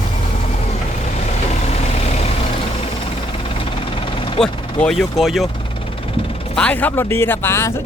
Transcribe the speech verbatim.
โอ้ยโกยอยู่โกยอยู่ไปครับรถดีแท้ป๋า